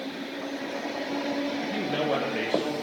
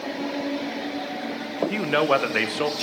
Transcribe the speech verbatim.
Do you know whether they sold